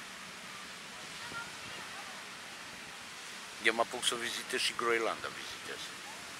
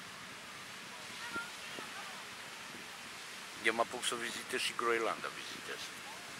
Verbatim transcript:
Andiamo a Posto Visitors in Groenlandia, visitors.